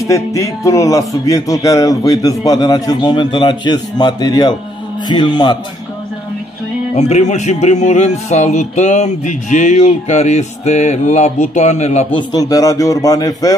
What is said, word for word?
Este titlul la subiectul care îl voi dezbate în acest moment, în acest material filmat. În primul și în primul rând salutăm D J-ul care este la butoane la postul de Radio Urban F M.